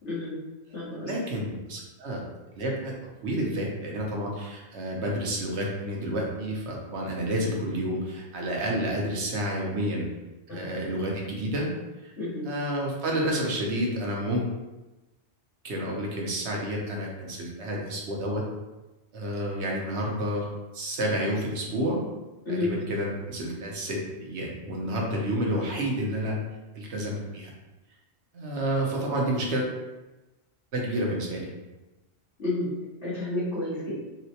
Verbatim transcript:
إمم، فاهمة قصدك. لكن بُصّي بقى اللي هي بتاعة تطوير الذات، لإن أنا طبعًا آآ بادرس لغات تانية دلوقتي، فطبعًا أنا لازم كل يوم على الأقل أدرس ساعة يوميًا آآ اللغات الجديدة. اهم. آآ فللأسف الشديد أنا ممكن أقول لِك إن الساعة ديّة أنا كنسلتها الأسبوع دوّة. آآ يعني النهارده سابع يوم في الأسبوع، اهم. تقريبًا كده أنا كنسلتها ست أيام، والنهارده اليوم الوحيد اللي أنا التزمت بيها. آآ فطبعًا دي مشكلة كبيرة بالنسبة لي. اهم. أنا فاهماك كويس جدًا.